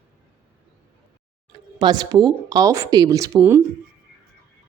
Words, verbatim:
పసుపు half table spoon,